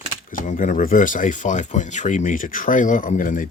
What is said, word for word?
because I'm going to reverse a five point three meter trailer, I'm going to need